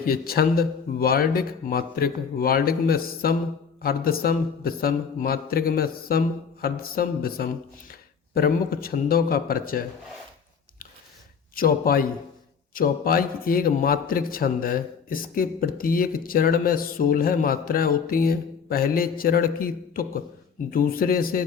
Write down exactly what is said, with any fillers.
ये छंद वर्णिक मात्रिक, वर्णिक में सम अर्धसम विषम, मात्रिक में सम अर्धसम विषम। प्रमुख छंदों का परिचय। चौपाई। चौपाई एक मात्रिक छंद है। इसके प्रत्येक चरण में सोलह मात्राएं होती हैं। पहले चरण की तुक दूसरे से